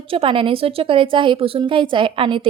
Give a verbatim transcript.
स्वच्छ पाण्याने स्वच्छ करायचं आहे, पुसून घ्यायचं आहे आणि ते